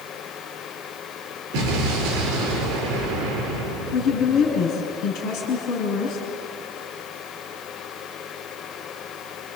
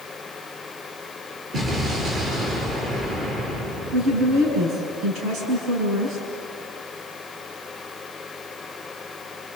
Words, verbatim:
Will you believe this and trust me for the rest?